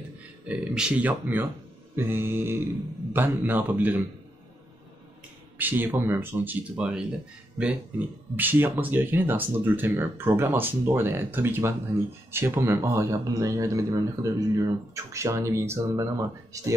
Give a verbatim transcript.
bir şey yapmıyor. Ben ne yapabilirim? Bir şey yapamıyorum sonuç itibariyle ve hani bir şey yapması gerekeni de aslında dürtemiyorum. Problem aslında orada yani. Tabii ki ben hani şey yapamıyorum. Aa ya bunlara yardım edemiyorum. Ne kadar üzülüyorum. Çok şahane bir insanım ben ama işte